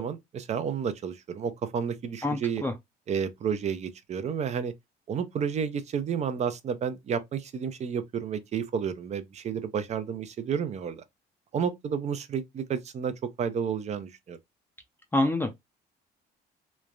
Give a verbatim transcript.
zaman mesela onunla çalışıyorum. O kafamdaki düşünceyi, Mantıklı. eee, projeye geçiriyorum ve, hani, onu projeye geçirdiğim anda aslında ben yapmak istediğim şeyi yapıyorum ve keyif alıyorum ve bir şeyleri başardığımı hissediyorum ya orada. O noktada bunun süreklilik açısından çok faydalı olacağını düşünüyorum. Anladım.